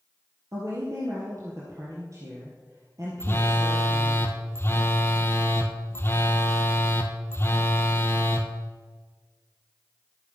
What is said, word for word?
Away they rattled with a parting cheer, and Pete sailed on.